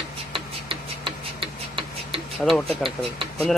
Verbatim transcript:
அதான் ஒட்ட கரெக்டாக கொஞ்சம்